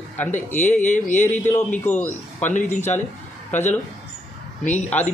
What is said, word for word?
అంటే ఏ ఏ ఏ రీతిలో మీకు పన్ను విధించాలి ప్రజలు? మీ అది